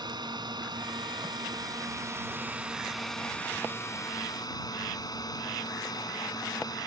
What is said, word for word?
(no speech)